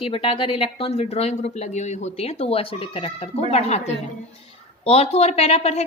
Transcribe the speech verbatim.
कि बेटा अगर इलेक्ट्रॉन विड्रॉइंग ग्रुप लगे हुए होते हैं तो वो एसिडिक कैरेक्टर को बढ़ाते हैं। ऑर्थो और पैरा पर है